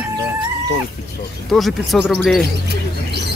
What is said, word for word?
Да, тоже пятьсот. Тоже пятьсот рублей.